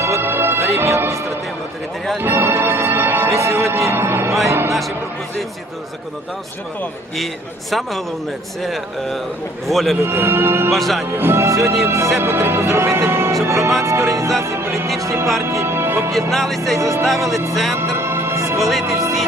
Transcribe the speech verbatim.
От на рівні адміністративно-територіальних ми сьогодні маємо наші пропозиції до законодавства. І саме головне – це е, воля людей, бажання. Сьогодні все потрібно зробити, щоб громадські організації, політичні партії об'єдналися і заставили центр схвалити всі